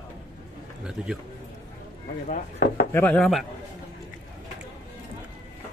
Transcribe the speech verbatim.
Là tujuh. Oke Pak. Ya Pak, silakan Pak.